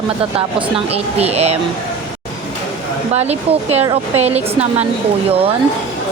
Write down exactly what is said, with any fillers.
matatapos ng eight p m Bali po, care of Felix naman po yun.